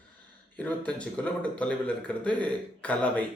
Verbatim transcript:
இருபத்தஞ்சு கிலோமீட்டர் தொலைவில் இருக்கிறது கலவை.